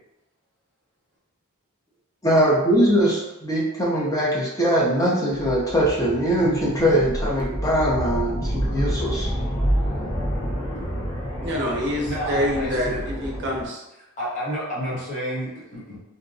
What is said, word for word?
Now, Jesus be coming back as God, nothing's going to touch him. You can try an atomic bomb on him, it's useless. You know, he is saying that if he comes. I, I'm, not, I'm not saying